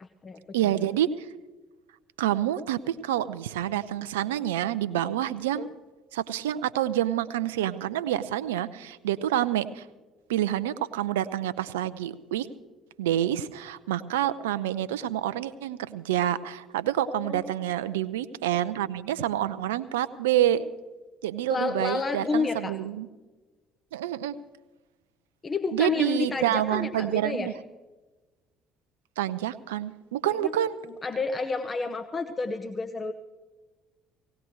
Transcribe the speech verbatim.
Oke, aku Iya, coba. jadi kamu tapi kalau bisa datang ke sananya di bawah jam satu siang atau jam makan siang karena biasanya dia tuh rame. Pilihannya kalau kamu datangnya pas lagi weekdays, maka ramenya itu sama orang yang kerja. Tapi kalau kamu datangnya di weekend, ramenya sama orang-orang plat B. Jadi lebih La- baik datang Lalagung ya, Kak? sebelum. Mm-mm. Ini Dia bukan yang di di Tanjakan Jalan ya, Kak? Beda Pajajaran ya? Tanjakan. Bukan, bukan. Ada ayam-ayam apa gitu, ada juga seru.